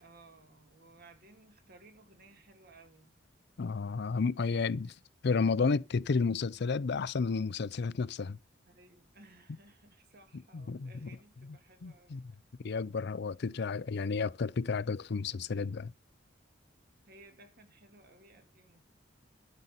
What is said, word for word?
اه، وبعدين مختارين أغنية حلوة قوي. آه هم- يعني في رمضان التتر المسلسلات بقى أحسن من المسلسلات نفسها. أيوة. صح، والأغاني بتبقى حلوة قوي. إيه أكبر هو تتر ع- يعني إيه أكتر تتر عجبك في المسلسلات بقى؟ هي ده كان حلو قوي قدموه.